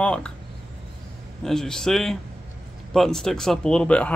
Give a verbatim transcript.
As you see, button sticks up a little bit higher.